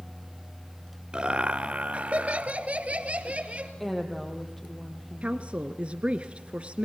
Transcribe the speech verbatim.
Ah. Annabelle lifted one hand. Council is briefed for Smith.